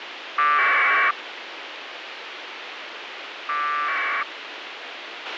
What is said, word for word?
(no speech)